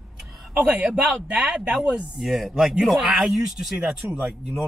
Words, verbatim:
Okay, about that, that was... Yeah, like, you know, I, I used to say that too. Like, you know,